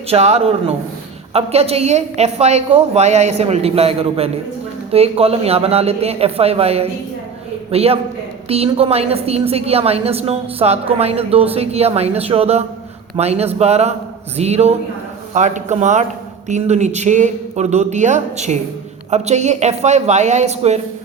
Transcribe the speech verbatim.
चार और नौ। अब क्या चाहिए, एफ आई को वाई आई से मल्टीप्लाई करो पहले, तो एक कॉलम यहाँ बना लेते हैं एफ आई वाई आई। भैया तीन को माइनस तीन से किया माइनस नौ, सात को माइनस दो से किया माइनस चौदह, माइनस बारह, ज़ीरो, आठ कम आठ, तीन दूनी छः और दो तिया छः। अब चाहिए F I Y I square,